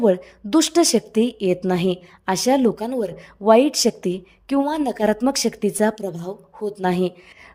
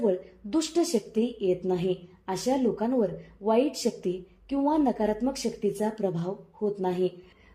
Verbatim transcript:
वर दुष्ट शक्ती येत नाही. अशा लोकांवर वाईट शक्ती किंवा नकारात्मक शक्तीचा प्रभाव होत नाही.